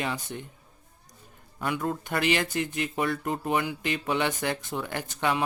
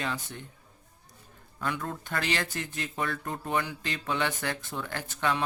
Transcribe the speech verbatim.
अस्सी। Under root three H is equal to twenty plus x और H का